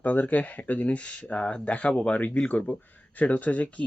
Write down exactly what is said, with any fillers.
আপনাদেরকে একটা জিনিস দেখাবো বা রিভিল করব, সেটা হচ্ছে যে কি